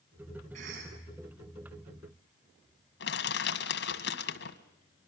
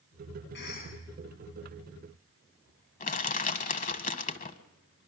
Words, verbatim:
(no speech)